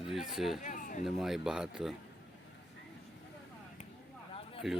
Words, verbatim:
Дивіться, немає багато людей.